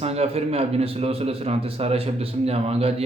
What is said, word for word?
ਦੱਸਾਂਗਾ। ਫਿਰ ਮੈਂ ਆਪ ਜੀ ਨੂੰ ਸਲੋ ਸਲੋ ਸਿਰਾਂ 'ਤੇ ਸਾਰਾ ਸ਼ਬਦ ਸਮਝਾਵਾਂਗਾ ਜੀ।